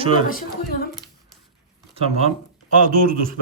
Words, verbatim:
Şöyle. Başa koyalım. Tamam. Aa doğrudur.